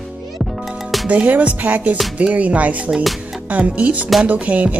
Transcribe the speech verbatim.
The hair was packaged very nicely. Um, each bundle came